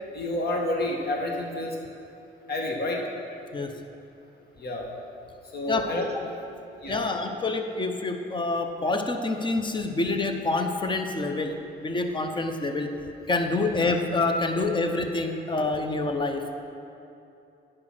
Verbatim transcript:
You are worried, everything feels heavy, right? Yes. Yeah. Yeah, So, po- I, yeah, yeah. Actually, if you uh, positive thinking is build a confidence level, build a confidence level can do ev- uh, can do everything uh, in your life.